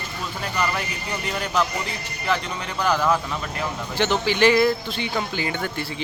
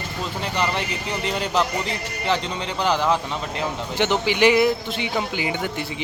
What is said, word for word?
Police ਨੇ ਕਾਰਵਾਈ ਕੀਤੀ ਹੁੰਦੀ ਮੇਰੇ ਬਾਪੂ ਦੀ ਤੇ ਅੱਜ ਨੂੰ ਮੇਰੇ ਭਰਾ ਦਾ ਹੱਥ ਨਾ ਵੱਢਿਆ ਹੁੰਦਾ। ਜਦੋਂ ਪਹਿਲੇ ਤੁਸੀਂ ਕੰਪਲੇਂਟ ਦਿੱਤੀ ਸੀਗੀ